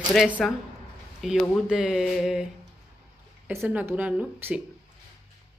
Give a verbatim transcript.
fresa y yogur de... Ese es natural, ¿no? Sí.